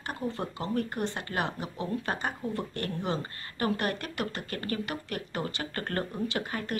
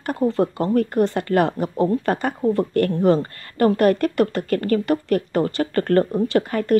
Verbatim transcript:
các khu vực có nguy cơ sạt lở, ngập úng và các khu vực bị ảnh hưởng, đồng thời tiếp tục thực hiện nghiêm túc việc tổ chức lực lượng ứng trực hai mươi tư